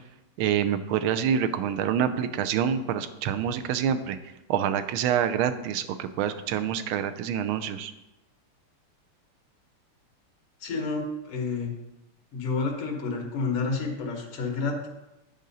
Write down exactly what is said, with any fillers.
Eh, ¿me podrías así recomendar una aplicación para escuchar música siempre? Ojalá que sea gratis o que pueda escuchar música gratis sin anuncios. Sí, no, eh, yo la que le podría recomendar así para escuchar gratis